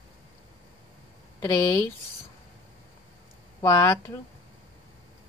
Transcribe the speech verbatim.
três, quatro,